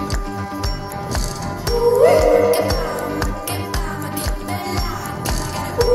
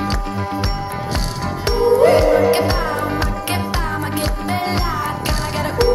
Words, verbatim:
(no speech)